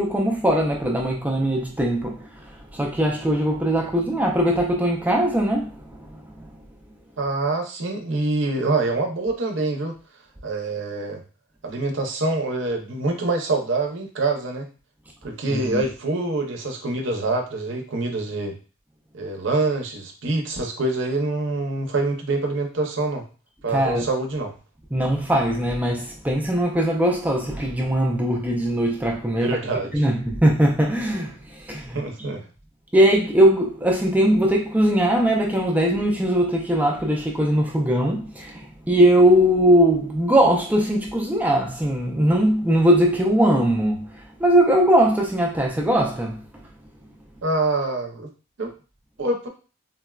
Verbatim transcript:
como fora, né? Pra dar uma economia de tempo. Só que acho que hoje eu vou precisar cozinhar. Aproveitar que eu tô em casa, né? Ah, sim, e ó, é uma boa também, viu? É, alimentação é muito mais saudável em casa, né? Porque Uhum. iFood, essas comidas rápidas aí, comidas de é, lanches, pizzas, essas coisas aí não, não faz muito bem para alimentação, não. Para Cara, saúde, não. não faz, né? Mas pensa numa coisa gostosa. Você pedir um hambúrguer de noite pra comer, vai Verdade. né? E aí, eu, assim, tenho, vou ter que cozinhar, né? Daqui a uns dez minutinhos eu vou ter que ir lá, porque eu deixei coisa no fogão. E eu gosto, assim, de cozinhar, assim. Não, não vou dizer que eu amo, mas eu, eu gosto, assim, até. Você gosta? Ah, eu, pô,